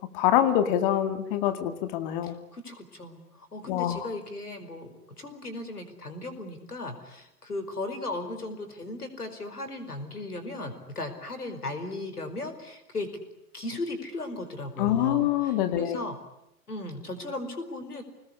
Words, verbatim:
막 바람도 계산해 가지고 쏘잖아요. 그쵸, 그쵸. 어 근데 제가 와. 이게 뭐 초보긴 하지만 이렇게 당겨 보니까 그 거리가 어느 정도 되는 데까지 활을 남기려면 그러니까 활을 날리려면 그게 기 기술이 필요한 거더라고요. 아 네네. 그래서 음 저처럼 초보는